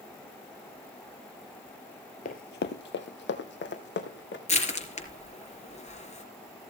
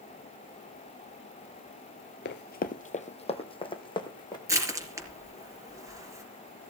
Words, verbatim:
(no speech)